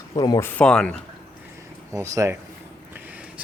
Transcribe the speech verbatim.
a little more fun, we'll say.